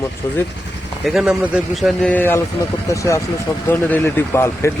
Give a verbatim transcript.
সজিদ। এখানে আমরা যে বিষয় নিয়ে আলোচনা করতেছি আসলে সব ধরনের এলইডি বাল্ব,